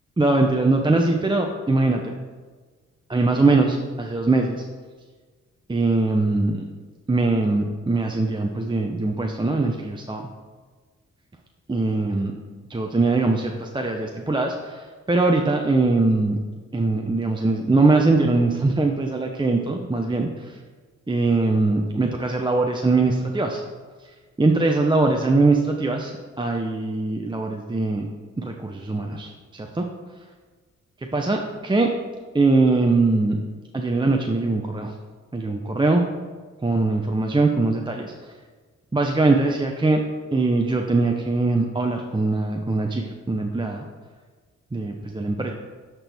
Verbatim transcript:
No, mentiras, no tan así, pero imagínate, a mí más o menos, hace dos meses, em, me, me ascendían pues de, de un puesto, ¿no? En el que yo estaba. Y yo tenía, digamos, ciertas tareas ya estipuladas, pero ahorita, em, en, digamos, en- no me ascendieron en esta nueva empresa a la que entro, más bien, em, me toca hacer labores administrativas. Y entre esas labores administrativas hay labores de recursos humanos, ¿cierto? ¿Qué pasa? Que em, ayer en la noche me llegó un correo. Me llegó un correo con una información, con unos detalles. Básicamente decía que eh, yo tenía que hablar con una, con una chica, una empleada de, pues, de la empresa.